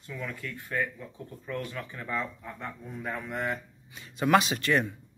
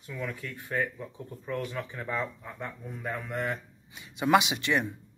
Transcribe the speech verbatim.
Someone want to keep fit. We've got a couple of pros knocking about at that one down there. It's a massive gym.